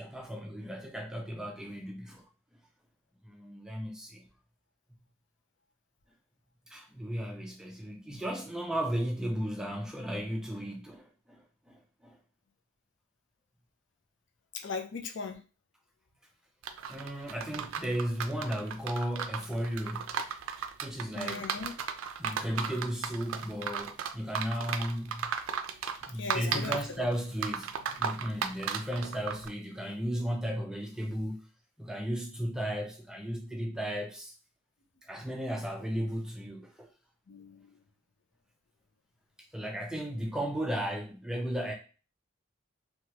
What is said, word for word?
Apart from a weed, I think I talked about a weed before. Mm, let me see. Do we have a specific? It's just normal vegetables that I'm sure that you two eat. Though. Like which one? Mm, I think there is one that we call a folio, which is like Mm, vegetable soup, but you can now yes, there's I know different the. styles to it. Mhm. There's different styles to it. You can use one type of vegetable. You can use two types. You can use three types. As many as are available to you. So like I think the combo that I regular